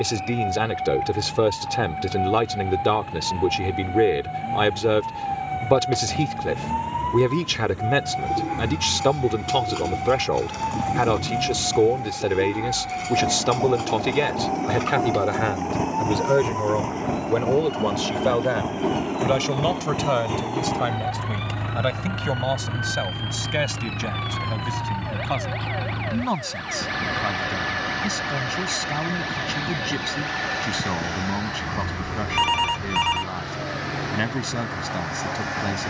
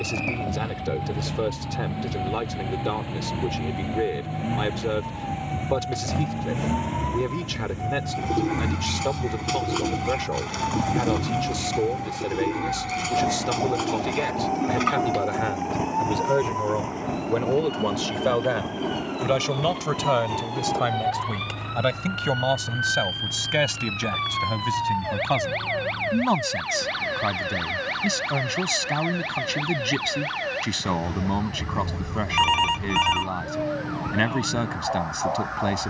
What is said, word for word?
Missus Dean's anecdote of his first attempt at enlightening the darkness in which he had been reared, I observed, "But, Missus Heathcliff, we have each had a commencement, and each stumbled and tottered on the threshold. Had our teachers scorned instead of aiding us, we should stumble and totter yet." I had Cathy by the hand, and was urging her on, when all at once she fell down. "But I shall not return till this time next week, and I think your master himself would scarcely object to her visiting her cousin." "Nonsense!" cried the Dean. "Miss Earnshaw scouring the country with a gipsy?" She saw, the moment she crossed the threshold, appeared to be life, in every circumstance that took place